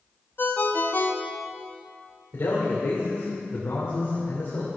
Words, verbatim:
The delicate vases, the bronzes, and the silver.